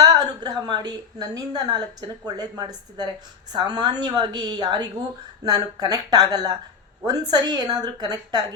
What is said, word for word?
ಅನುಗ್ರಹ ಮಾಡಿ ನನ್ನಿಂದ ನಾಲ್ಕು ಜನಕ್ಕೆ ಒಳ್ಳೇದು ಮಾಡಿಸ್ತಿದ್ದಾರೆ. ಸಾಮಾನ್ಯವಾಗಿ ಯಾರಿಗೂ ನಾನು ಕನೆಕ್ಟ್ ಆಗಲ್ಲ. ಒಂದು ಸರಿ ಏನಾದರೂ ಕನೆಕ್ಟ್ ಆಗಿ